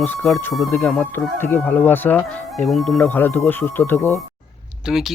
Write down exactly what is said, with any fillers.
নমস্কার, ছোট থেকে আমার তরফ থেকে ভালোবাসা এবং তোমরা ভালো থেকো, সুস্থ থেকো। তুমি কি